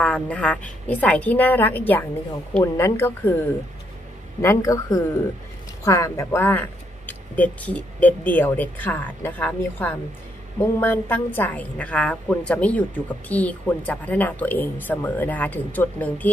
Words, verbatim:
ตามนะคะนิสัยที่น่ารักอีกอย่างหนึ่งของคุณนั่นก็คือนั่นก็คือความแบบว่าเด็ดขีดเด็ดเดี่ยวเด็ดขาดนะคะมีความมุ่งมั่นตั้งใจนะคะคุณจะไม่หยุดอยู่กับที่คุณจะพัฒนาตัวเองเสมอนะคะถึงจุดหนึ่งที่